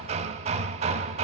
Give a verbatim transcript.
(no speech)